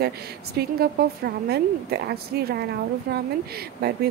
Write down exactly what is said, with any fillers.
Speaking up of ramen, they actually ran out of ramen, but we